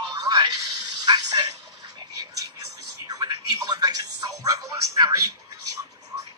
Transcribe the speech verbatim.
All right, that's it. Maybe a genius this year with an evil invention so revolutionary.